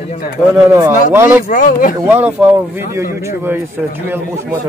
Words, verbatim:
No, no, no. One of, one of our video YouTuber is uh, Jewel Bush Motor.